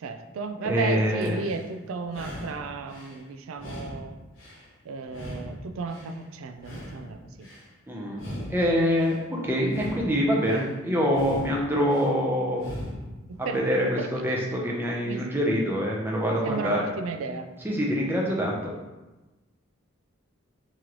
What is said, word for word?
Certo, vabbè sì, lì è Ehm tutta un'altra, mhmm, diciamo, ehm, tutta un'altra faccenda, mettiamola così. Mh. Ehm, okay, e quindi va bene. Io mi andrò a vedere questo Perfetto. testo che mi hai Mi s suggerito e me lo mi vado a sembra guardare. un'ottima idea. Sì, sì, ti ringrazio tanto.